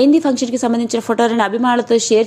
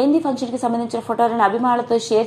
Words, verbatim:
mehndi function కి సంబంధించిన ఫోటోలను అభిమానులతో షేర్